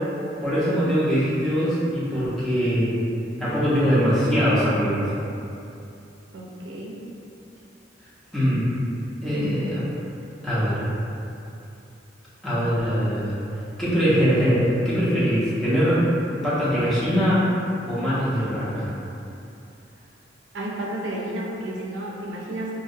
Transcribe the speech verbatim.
por ese motivo que dijiste vos y porque tampoco tengo demasiados amigos. Mm, eh, a ver, a ver, a ver, a ver. ¿Qué prefieren, qué preferís? ¿Tener patas de gallina o manos de rata? Hay patas de gallina porque si no, ¿te imaginas?